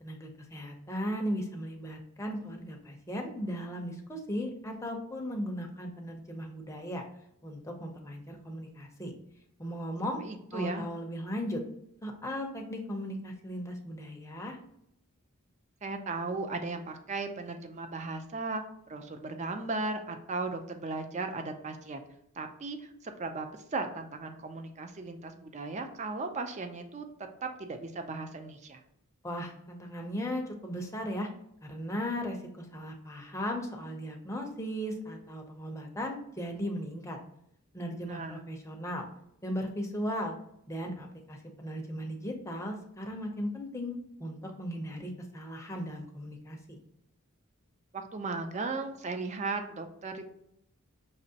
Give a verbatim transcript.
Tenaga kesehatan bisa melibatkan keluarga pasien dalam diskusi ataupun menggunakan penerjemah budaya untuk memperlancar komunikasi. Ngomong-ngomong, Sampai itu mau ya. tahu lebih lanjut soal teknik komunikasi lintas budaya? Saya tahu ada yang pakai penerjemah bahasa, brosur bergambar, atau dokter belajar adat pasien. Tapi seberapa besar tantangan komunikasi lintas budaya kalau pasiennya itu tetap tidak bisa bahasa Indonesia? Wah, tantangannya cukup besar ya, karena resiko salah paham soal diagnosis atau pengobatan jadi meningkat. Penerjemah Nah, profesional, gambar visual, dan aplikasi penerjemah digital sekarang makin penting untuk menghindari kesalahan dalam komunikasi. waktu magang, saya lihat dokter